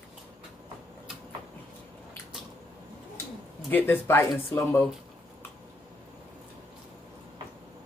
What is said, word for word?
Get this bite in slow-mo.